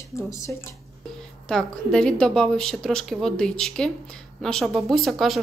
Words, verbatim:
Досить. Так, Давид додав ще трошки водички. Наша бабуся каже,